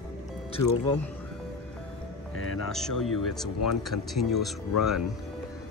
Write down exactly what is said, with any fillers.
Two of them. And I'll show you it's one continuous run